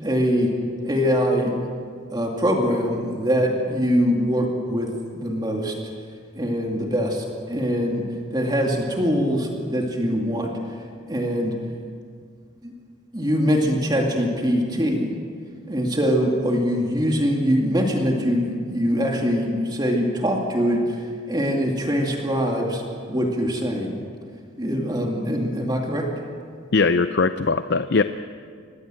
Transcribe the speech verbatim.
a A I uh, program that you work with the most and the best, and that has the tools that you want. And you mentioned ChatGPT, and so are you using, you mentioned that you, you actually say you talk to it and it transcribes what you're saying. Um, am, am I correct? Yeah, you're correct about that. Yep.